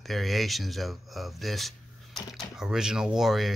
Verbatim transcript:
variations of, of this original Warrior